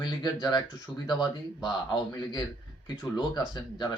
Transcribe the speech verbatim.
আওয়ামী লীগের যারা একটু সুবিধাবাদী বা আওয়ামী লীগের কিছু লোক আছেন যারা